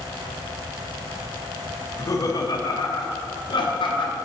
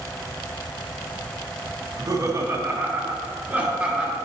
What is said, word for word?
(no speech)